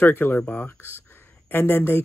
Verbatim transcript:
circular box, and then they